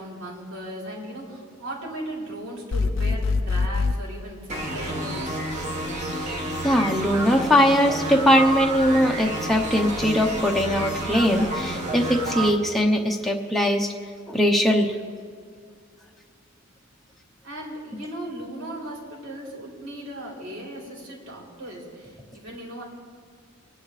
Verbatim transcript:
around bunkers and you know automated drones to repair the cracks or even save lives. Yeah, lunar fires department, you know, except instead of putting out flame, they fix leaks and stabilized pressure. And you know, lunar hospitals would need uh, A I assisted doctors. Even you know